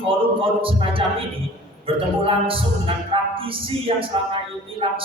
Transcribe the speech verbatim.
forum-forum semacam ini bertemu langsung dengan praktisi yang selama ini langsung